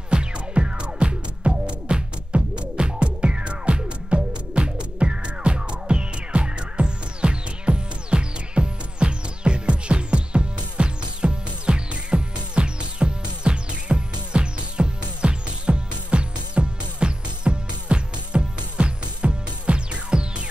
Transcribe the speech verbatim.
(no speech)